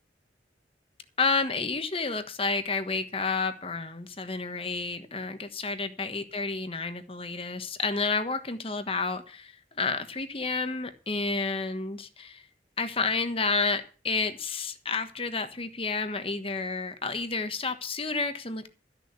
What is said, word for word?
Um, it usually looks like I wake up around seven or eight, uh, get started by eight thirty, nine at the latest, and then I work until about uh, three p m. And I find that it's after that three p m. I either I'll either stop sooner because I'm like